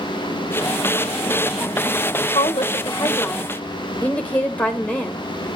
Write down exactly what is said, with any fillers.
The tall lift of the headline, indicated by the man.